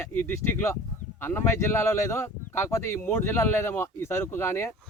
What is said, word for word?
ఈ డిస్టిక్లో అన్నమయ్య జిల్లాలో లేదో, కాకపోతే ఈ మూడు జిల్లాలో లేదేమో ఈ సరుకు కానీ